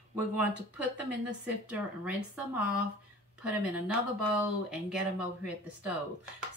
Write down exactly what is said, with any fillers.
We're going to put them in the sifter and rinse them off, put them in another bowl, and get them over here at the stove.